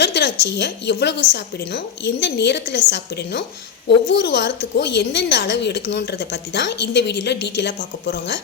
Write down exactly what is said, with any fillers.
உலர் திராட்சையை எவ்வளவு சாப்பிடணும், எந்த நேரத்தில் சாப்பிடணும், ஒவ்வொரு வாரத்துக்கும் எந்தெந்த அளவு எடுக்கணுன்றதை பற்றி தான் இந்த வீடியோவில் டீட்டெயிலாக பார்க்க போகிறோங்க.